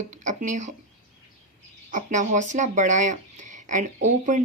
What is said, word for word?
अपने अपना हौसला बढ़ाया एंड ओपन